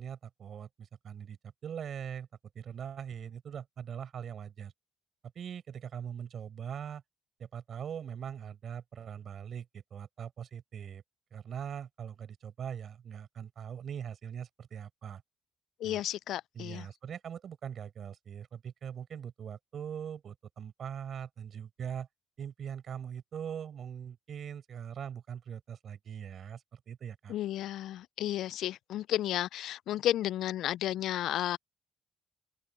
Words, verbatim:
Ya takut misalkan dicap jelek, takut direndahin, itu udah adalah hal yang wajar. Tapi ketika kamu mencoba, siapa tahu memang ada peran balik gitu atau positif. Karena kalau nggak dicoba ya nggak akan tahu nih hasilnya seperti apa. Nah, Iya sih, Kak, iya, iya. sebenarnya kamu tuh bukan gagal sih, lebih ke mungkin butuh waktu, butuh tempat, dan juga impian kamu itu mungkin sekarang bukan prioritas lagi ya, seperti itu ya, Kak? Iya, iya sih, mungkin ya, mungkin dengan adanya,